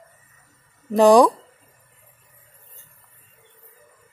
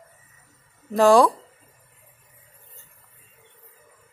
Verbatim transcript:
No?